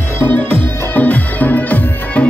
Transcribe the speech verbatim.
(no speech)